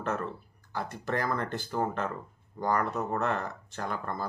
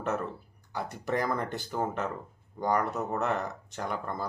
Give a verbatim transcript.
ఉంటారు, అతి ప్రేమ నటిస్తూ ఉంటారు, వాళ్ళతో కూడా చాలా ప్రమాదం.